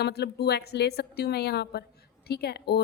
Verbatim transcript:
मतलब to x ले सकती हूँ मैं यहाँ पर, ठीक है। और